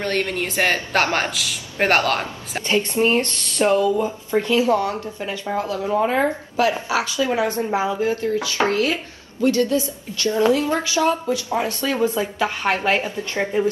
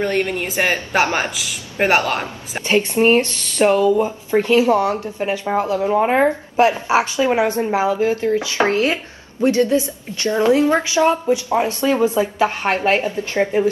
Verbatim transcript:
really even use it that much or that long. So it takes me so freaking long to finish my hot lemon water. But actually when I was in Malibu at the retreat, we did this journaling workshop, which honestly was like the highlight of the trip. It was